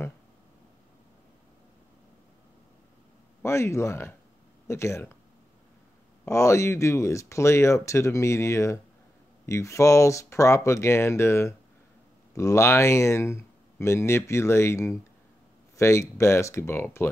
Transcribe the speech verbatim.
Why are you lying? Look at him. All you do is play up to the media. You false propaganda, lying, manipulating, fake basketball player.